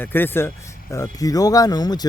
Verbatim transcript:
그래서 어, 비료가 너무 적